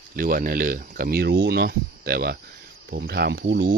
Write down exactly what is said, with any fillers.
หรือว่าเนี่ยเลยก็มีรู้เนาะแต่ว่าผมถามผู้รู้